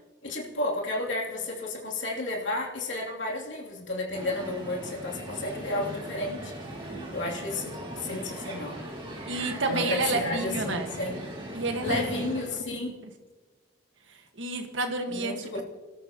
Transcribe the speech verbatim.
E tipo, pô, qualquer lugar que você for, você consegue levar e você leva vários livros. Então, dependendo do humor que você tá, você consegue ler algo diferente. Eu acho isso sensacional. E também ele é levinho, né? Sim. E ele é levinho, sim. E pra dormir, é tipo...